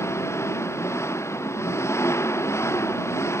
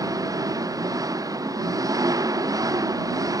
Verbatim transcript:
(no speech)